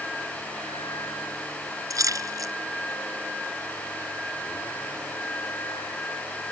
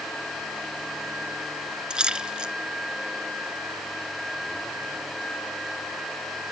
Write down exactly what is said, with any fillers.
(no speech)